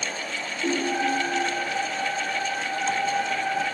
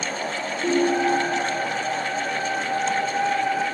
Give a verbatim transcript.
(no speech)